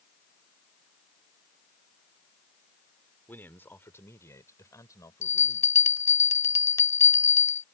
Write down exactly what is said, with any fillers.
Williams offered to mediate if Antonov were released.